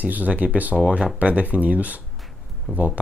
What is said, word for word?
exercícios aqui, pessoal, já pré-definidos. Vou voltar